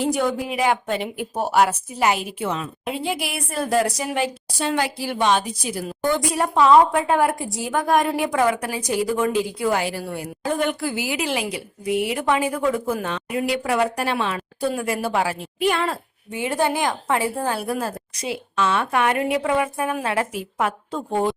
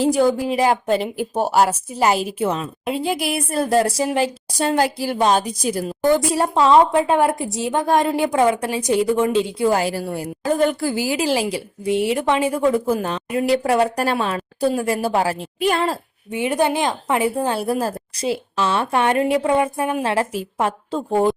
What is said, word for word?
ജോബിയുടെ അപ്പനും ഇപ്പോ അറസ്റ്റിലായിരിക്കുവാണ്. കഴിഞ്ഞ കേസിൽ ദർശൻ ദർശൻ വക്കീൽ വാദിച്ചിരുന്നു ജോബി ചില പാവപ്പെട്ടവർക്ക് ജീവകാരുണ്യ പ്രവർത്തനം ചെയ്തുകൊണ്ടിരിക്കുവായിരുന്നു എന്ന്. ആളുകൾക്ക് വീടില്ലെങ്കിൽ വീട് പണിത് കൊടുക്കുന്ന കാരുണ്യ പ്രവർത്തനമാണ് നടത്തുന്നതെന്ന് പറഞ്ഞു. ശരിയാണ്, വീട് തന്നെയാ പണിത് നൽകുന്നത്. പക്ഷെ ആ കാരുണ്യ പ്രവർത്തനം നടത്തി പത്തു കോടി